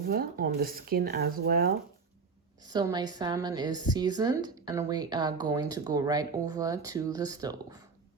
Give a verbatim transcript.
on the skin as well. So my salmon is seasoned and we are going to go right over to the stove.